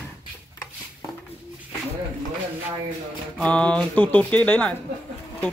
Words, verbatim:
Mới lần này nó, nó à, tụt tụt cái đấy lại.